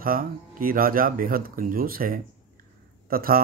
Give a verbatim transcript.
था कि राजा बेहद कंजूस है तथा